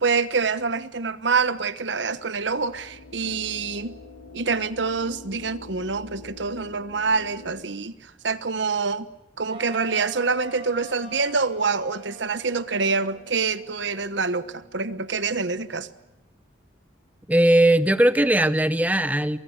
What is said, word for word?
Puede que veas a la gente normal o puede que la veas con el ojo y, y también todos digan como no, pues que todos son normales o así. O sea, como, como que en realidad solamente tú lo estás viendo o, a- o te están haciendo creer que tú eres la loca. Por ejemplo, ¿qué harías en ese caso? Eh, yo creo que le hablaría al